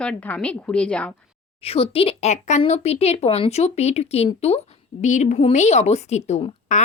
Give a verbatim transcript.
দক্ষিণেশ্বর ধামে ঘুরে যাও। সতীর একান্ন পীঠের পঞ্চপীঠ কিন্তু বীরভূমেই অবস্থিত।